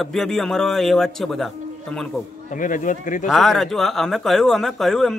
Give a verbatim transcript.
સભ્ય બી અમારો એ વાત છે બધા તમને કહું તમે રજૂઆત કરી તો હા રજૂઆત અમે કહ્યું અમે કહ્યું એમ